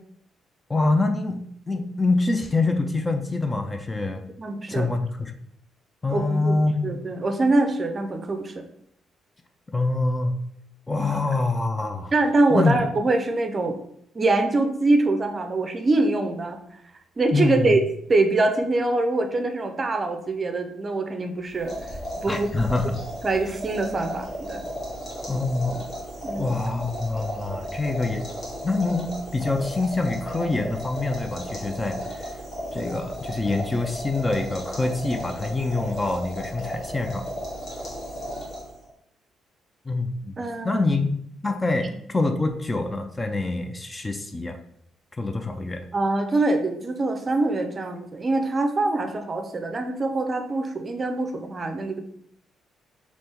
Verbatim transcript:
哇，那您您您之前是读计算机的吗？还是相那不是，关的课程？我本科不哦，是，对，我现在是，但本科不是。哦，哇，但但我那你当然不会是那种研究基础算法的，我是应用的。那这个嗯，得得比较清晰哦。如果真的是那种大佬级别的，那我肯定不是，不会出来一个新的算法。对，哦，嗯，哇，这个也，那您比较倾向于科研的方面，对吧？其实在这个就是研究新的一个科技，把它应用到那个生产线上。嗯，那呃你大概做了多久呢？在那实习呀、做了多少个月？呃，做了也就做了三个月这样子，因为它算法是好写的，但是最后它部署硬件部署的话，那个